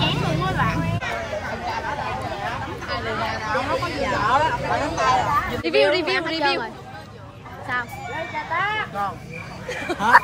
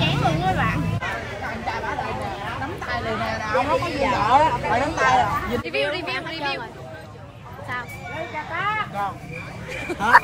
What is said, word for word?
chán luôn các bạn. Review, review, review. Sao? Hả?